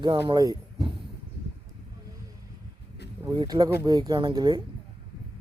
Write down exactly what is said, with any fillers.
നമ്മളെ വീട്ടിലൊക്കെ ഉപയോഗിക്കുകയാണെങ്കിൽ